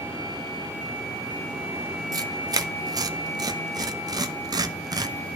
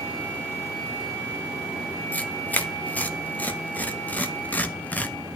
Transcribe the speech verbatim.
(no speech)